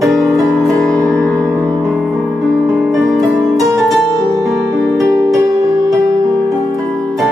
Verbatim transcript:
(no speech)